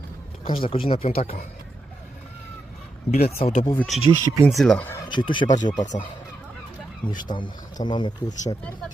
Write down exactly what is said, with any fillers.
To każda godzina piątaka. Bilet całodobowy trzydzieści pięć zyla, czyli tu się bardziej opłaca niż tam. Tam mamy, kurczę,